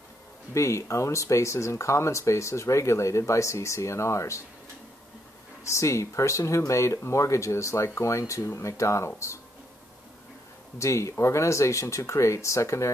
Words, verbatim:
B. Owned spaces and common spaces regulated by C C N Rs. C. Person who made mortgages like going to McDonald's. D. Organization to create secondary